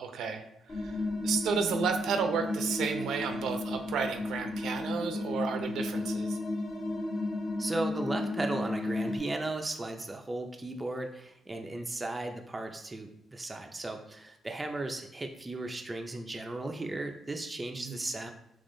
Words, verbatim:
Okay. So does the left pedal work the same way on both upright and grand pianos, or are there differences? So the left pedal on a grand piano slides the whole keyboard and inside the parts to the side. So the hammers hit fewer strings in general here. This changes the sound